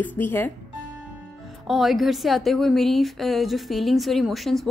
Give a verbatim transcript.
भी है। और घर से आते हुए मेरी जो फीलिंग्स और इमोशंस